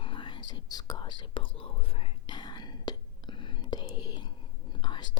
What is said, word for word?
as it's gossip all over, and um, they are